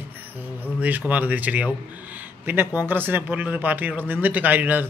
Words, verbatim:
നിതീഷ് കുമാർ തിരിച്ചടിയാവും. പിന്നെ കോൺഗ്രസിനെ പോലുള്ളൊരു പാർട്ടി ഇവിടെ നിന്നിട്ട് കാര്യമില്ല,